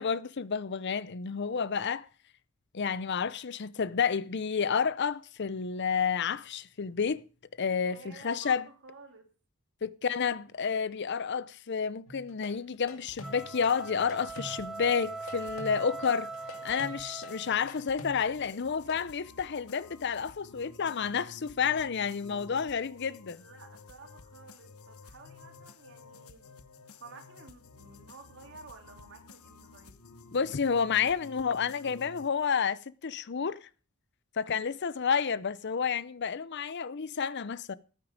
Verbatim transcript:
برضه في البغبغان ان هو بقى، يعني معرفش مش هتصدقي، بيقرقض في العفش في البيت، آه، في يا الخشب، لهوي خالص. في الكنب، آه، بيقرقض في، ممكن يجي جنب الشباك يقعد يقرقض في الشباك في الأوكر. انا مش مش عارفه اسيطر عليه، لان هو فعلا بيفتح الباب بتاع القفص ويطلع مع نفسه فعلا، يعني موضوع غريب جدا. لا صعب خالص. طب حاولي مثلا يعني، هو معاكي من من هو صغير ولا هو معاكي من امتى طيب؟ بصي، هو معايا من وهو انا جايباه وهو ست شهور، فكان لسه صغير، بس هو يعني بقاله معايا قولي سنه مثلا.